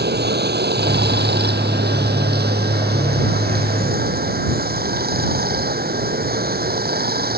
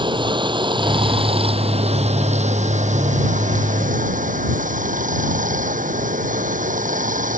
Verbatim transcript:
(no speech)